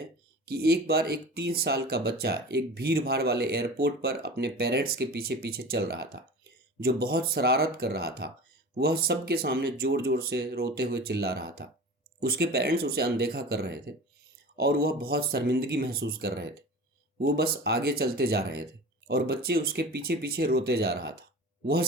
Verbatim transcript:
कि एक बार एक तीन साल का बच्चा एक भीड़ भाड़ वाले एयरपोर्ट पर अपने पेरेंट्स के पीछे पीछे चल रहा था, जो बहुत शरारत कर रहा था। वह सबके सामने जोर जोर से रोते हुए चिल्ला रहा था। उसके पेरेंट्स उसे अनदेखा कर रहे थे और वह बहुत शर्मिंदगी महसूस कर रहे थे। वो बस आगे चलते जा रहे थे और बच्चे उसके पीछे पीछे रोते जा रहा था। वह